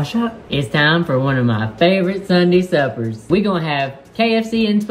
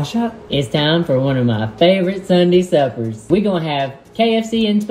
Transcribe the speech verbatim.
It's time for one of my favorite Sunday suppers. We gonna have K F C and